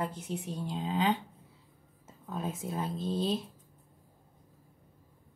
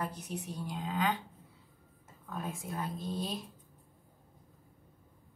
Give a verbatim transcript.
lagi sisinya, koleksi lagi.